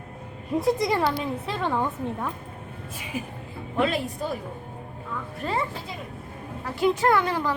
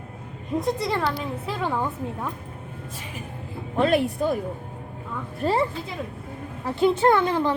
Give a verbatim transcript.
김치찌개 라면이 새로 나왔습니다. 원래 있어 이거. 아 그래? 실제로. 아 김치 라면은